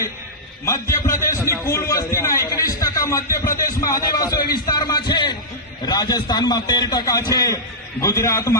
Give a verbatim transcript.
મધ્યપ્રદેશની કુલ વસ્તીના એકવીસ ટકા મધ્યપ્રદેશમાં આદિવાસી વિસ્તારમાં છે, રાજસ્થાનમાં તેર ટકા છે, ગુજરાતમાં